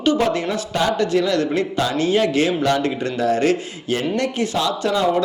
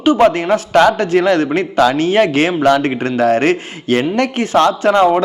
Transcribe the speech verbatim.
பார்த்தீங்கன்னா ஸ்ட்ராட்டஜி எல்லாம் இது பண்ணி தனியா கேம் விளையாண்டுக்கிட்டு இருந்தாரு. என்னைக்கு சாச்சனாவோட